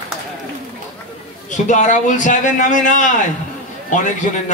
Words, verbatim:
শুধু আরাবুল সাহেবের নামে নয়, অনেকজনের